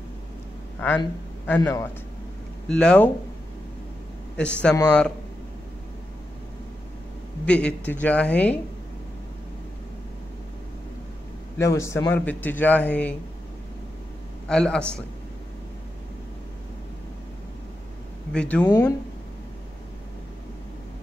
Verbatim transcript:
عن النواة لو استمر باتجاهي لو استمر باتجاهه الأصلي بدون